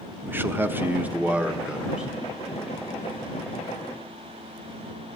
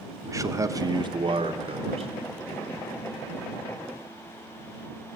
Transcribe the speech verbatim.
We shall have to use the wire cutters.